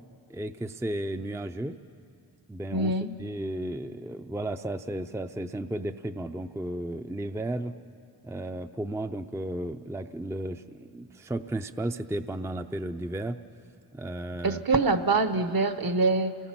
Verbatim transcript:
et que c'est nuageux, ben on se dit, Mhm. euh, voilà, ça, c'est, ça, c'est c'est un peu déprimant. Donc, euh, l'hiver, euh, pour moi, donc, euh, la- le ch- choc principal, c'était pendant la période d'hiver. Euh, Est-ce que là-bas, l'hiver, il est